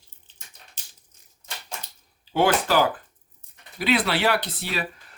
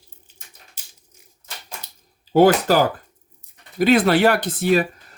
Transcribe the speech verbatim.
Ось так. Різна якість є.